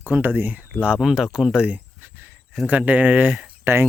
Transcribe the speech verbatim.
ఎక్కువ ఉంటుంది, లాభం తక్కువ ఉంటుంది. ఎందుకంటే టైం